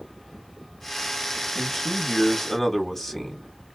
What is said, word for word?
In two years another was seen.